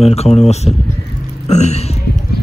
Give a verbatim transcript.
खाने वास्ते